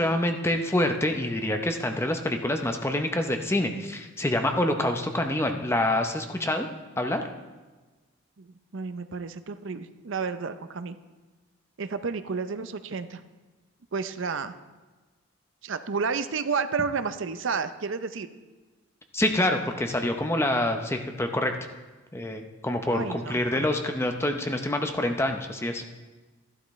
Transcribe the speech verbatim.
supremamente fuerte y diría que está entre las películas más polémicas del cine. Se llama Holocausto Caníbal. ¿La has escuchado hablar? A mí me parece terrible, la verdad, Juan Camilo. Esa película es de los ochenta. Pues la... O sea, tú la viste igual, pero remasterizada, ¿quieres decir? Sí, claro, porque salió como la... Sí, pero correcto. Eh, como por Ay, no. cumplir de los... no, si no estoy mal, los cuarenta años, así es.